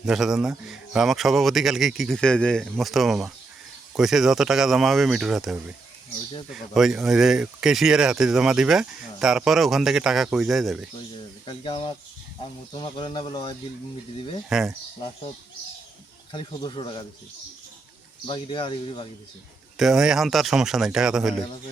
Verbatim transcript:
দশ হাজার না, আমাকে সভাপতি কালকে কী কইছে যে মোস্তফা মামা কইছে যত টাকা জমা হবে মিটুর হাতে হবে, ওই ওই যে ক্যাশিয়ারের হাতে জমা দিবে, তারপরে ওখান থেকে টাকা কই যায় যাবে। কালকে আমার জমা করে না বলে বিল মিটিয়ে দিবে, হ্যাঁ লাস্টত খালি সতেরোশো টাকা দিচ্ছে, বাকি টাকা আড়ি বাকি দিচ্ছে। তো এখন তার সমস্যা নাই, টাকা তো হইলো।